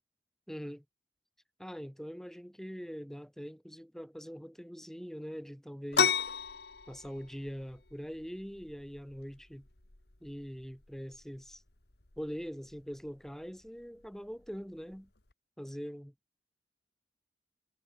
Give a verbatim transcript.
Uhum. Ah, então eu imagino que dá até, inclusive, para fazer um roteirozinho, né? De talvez passar o dia por aí e aí à noite ir para esses rolês, assim, para esses locais e acabar voltando, né? Fazer um...